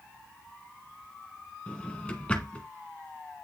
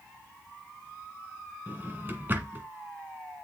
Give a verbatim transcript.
(no speech)